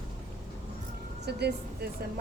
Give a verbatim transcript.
So this this